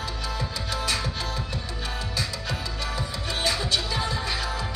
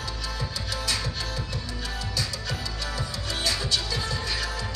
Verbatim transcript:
(no speech)